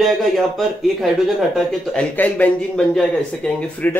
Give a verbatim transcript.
जाएगा यहाँ पर एक हाइड्रोजन हटा के, तो एल्काइल बेंजीन बन जाएगा, इसे कहेंगे फ्रीडन।